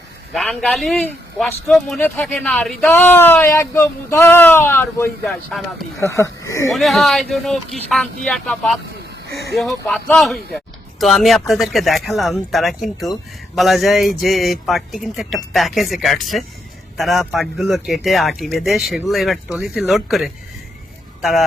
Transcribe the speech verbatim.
গান গালি কষ্ট মনে থাকে না, হৃদয় একদম উদার বই যায় সারাদিন। মনে হয় যেন কি শান্তি একটা পাচ্ছি, দেহ পাতলা হয়ে যায়। তো আমি আপনাদেরকে দেখালাম তারা কিন্তু বলা যায় যে এই পাটটি কিন্তু একটা প্যাকেজে কাটছে। তারা পাটগুলো কেটে আটি বেঁধে সেগুলো এবার ট্রলিতে লোড করে তারা